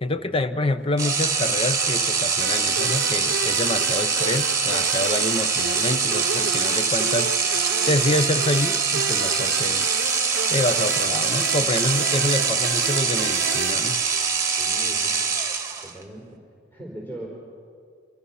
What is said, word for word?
Siento que también, por ejemplo, hay muchas carreras que te ocasionan eso, ¿no? Que es demasiado estrés, demasiado daño emocionalmente, y pues, al final de cuentas decides ser feliz y pues mejor te, te vas a otro lado, ¿no? Como por ejemplo, que eso le pasa mucho a los de medicina, ¿no? Sí, sí, totalmente. De hecho,